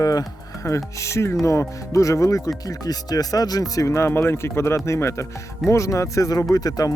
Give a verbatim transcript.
щільно дуже велику кількість саджанців на маленький квадратний метр. Можна це зробити там